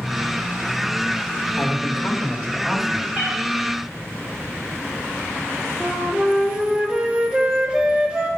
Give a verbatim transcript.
I have been complimented often.